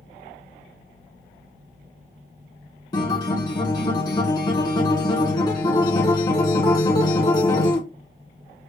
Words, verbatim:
(no speech)